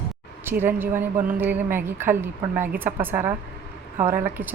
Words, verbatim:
चिरंजीवाने बनवून दिलेली मॅगी खाल्ली, पण मॅगीचा पसारा आवरायला किचन